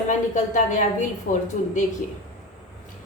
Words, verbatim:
समय निकलता गया व्हील फॉर्चून। देखिए